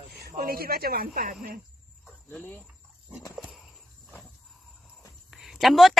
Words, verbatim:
พรุ่งนี้คิดว่าจะหวานปากไหมจัมโบ้